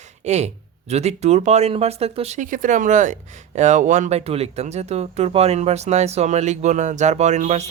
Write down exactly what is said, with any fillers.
এ যদি টুর পাওয়ার ইনভার্স থাকতো সেই ক্ষেত্রে আমরা ওয়ান বাই টু লিখতাম, যেহেতু টুর পাওয়ার ইনভার্স নাই সো আমরা লিখবো না, যার পাওয়ার ইনভার্স